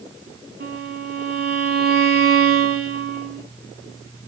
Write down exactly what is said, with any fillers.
(no speech)